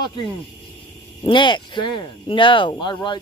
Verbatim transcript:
fucking Nick. Stand. No. My right